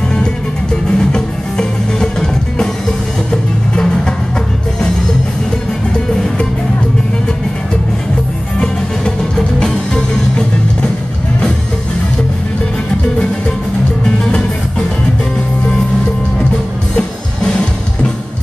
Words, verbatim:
(no speech)